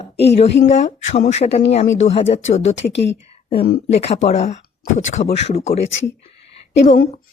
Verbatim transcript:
এই রোহিঙ্গা সমস্যাটা নিয়ে আমি দু হাজার চোদ্দ থেকেই লেখাপড়া খোঁজ খবর শুরু করেছি এবং